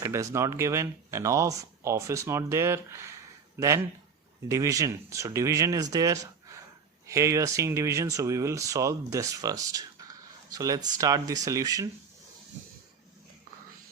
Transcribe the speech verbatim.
is not given, then of, of is not there, then division. So division is there. Here you are seeing division, so we will solve this first. So let's start the solution.